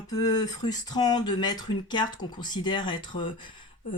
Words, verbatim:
peu frustrant de mettre une carte qu'on considère être